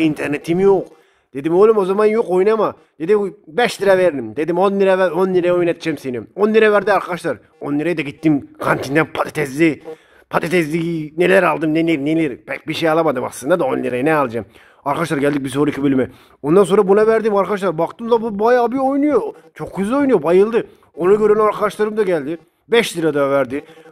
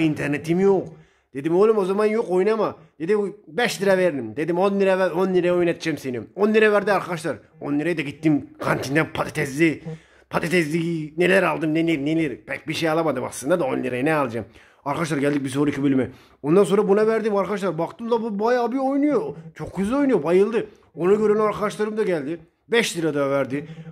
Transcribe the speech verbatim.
İnternetim yok. Dedim oğlum o zaman yok oynama. Dedi beş lira veririm. Dedim on lira ver, on liraya oynatacağım seni. on lira verdi arkadaşlar. on liraya da gittim kantinden patatesli. Patatesli neler aldım neler neler. Pek bir şey alamadım aslında da on liraya ne alacağım. Arkadaşlar geldik bir sonraki bölüme. Ondan sonra buna verdim arkadaşlar. Baktım da bu bayağı bir oynuyor. Çok güzel oynuyor. Bayıldı. Ona göre arkadaşlarım da geldi. beş lira daha verdi.